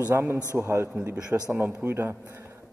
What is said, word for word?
zusammenzuhalten, liebe Schwestern und Brüder,